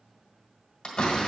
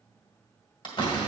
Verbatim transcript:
(no speech)